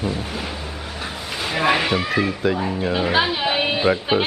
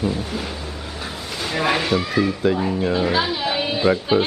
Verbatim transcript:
Empty thing uh, breakfast.